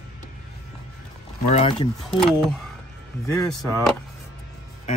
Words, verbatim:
where I can pull this up